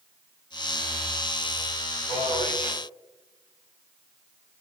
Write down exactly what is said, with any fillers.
Boring.